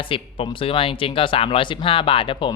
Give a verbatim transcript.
สิบผมซื้อมาจริงๆก็สามร้อยสิบห้าบาทครับผม